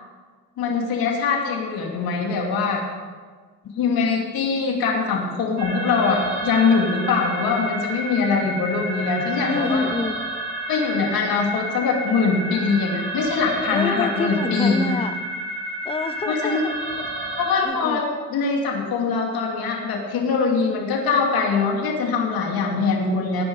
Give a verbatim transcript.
มนุษยชาติยังเหลืออยู่ไหมแบบว่า humanity การสังคมของพวกเราอะยังอยู่หรือเปล่าหรือว่ามันจะไม่มีอะไรอยู่บนโลกนี้แล้วฉันอยากอืแบบว่ามๆๆไปอยู่ในอนาคตสักแบบหมื่นปีอย่างเงี้ยไม่ใช่หลักพันนะแบบอุ๊ยความคิดหมื่นปี เหมือนฉันเลยอะเออ เพราะฉะนั้นเพราะว่าพออืมๆในสังคมเราตอนเนี้ยแบบเทคโนโลยีมันก็ก้าวไกลเนาะแทบจะทำหลายอย่างแทนคนแล้ว